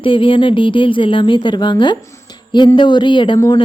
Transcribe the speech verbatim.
தேவையான டீட்டெயில்ஸ் எல்லாமே தருவாங்க. எந்த ஒரு இடமோ